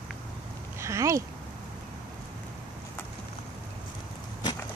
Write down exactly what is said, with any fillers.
Hi.